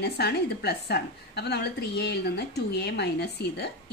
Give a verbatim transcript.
Minus ആണ്, ഇത് plus ആണ്. അപ്പൊ നമ്മൾ ത്രീ എയിൽ നിന്ന് ടു എ മൈനസ് ചെയ്ത്